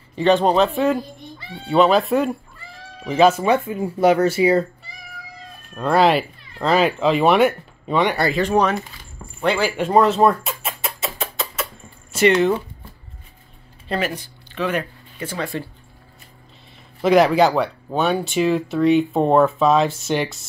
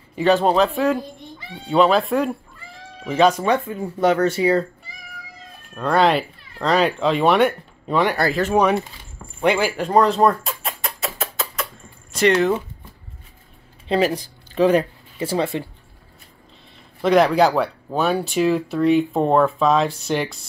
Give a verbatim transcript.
You guys want wet food? You want wet food? We got some wet food lovers here. Alright. Alright. Oh, you want it? You want it? Alright, here's one. Wait, wait. There's more. There's more. Two. Here, Mittens. Go over there. Get some wet food. Look at that. We got what? One, two, three, four, five, six,